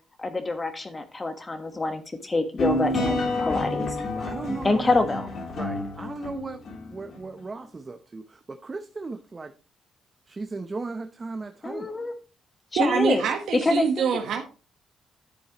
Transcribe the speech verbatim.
or the direction that Peloton was wanting to take yoga and Pilates and kettlebell. Right. I don't know what, what, what Ross is up to, but Kristen looks like she's enjoying her time at home. Mm-hmm. Yeah, I mean, I think because she's doing. I,